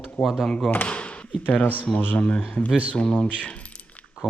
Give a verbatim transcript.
Odkładam go i teraz możemy wysunąć